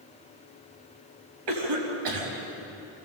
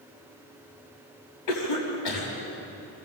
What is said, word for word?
(no speech)